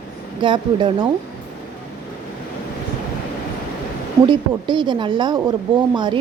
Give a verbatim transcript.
Gap விடணும். முடி போட்டு இதை நல்லா ஒரு போ மாதிரி